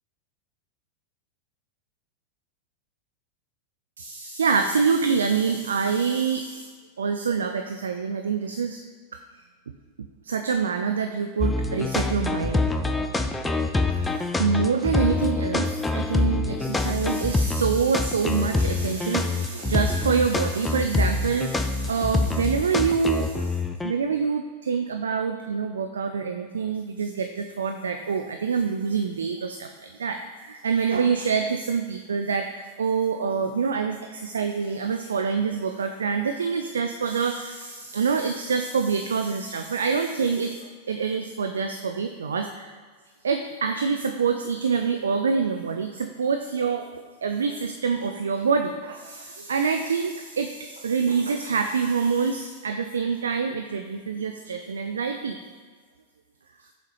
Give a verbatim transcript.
Yeah, absolutely. I mean, I also love exercising. I think this is such a manner that you could reset your mind. More than anything else, I think exercise is so, so much essential just for your body. For example, uh, whenever you whenever you think about you know workout or anything, you just get the thought that, oh, I think I'm losing weight or stuff like that. And whenever you share to some people that, oh, uh, you know, I was exercising, I was following this workout plan, the thing is just for the, you know, it's just for weight loss and stuff. But I don't think it it is for just for weight loss. It actually supports each and every organ in your body. It supports your every system of your body. And I think it releases happy hormones at the same time. It reduces your stress and anxiety.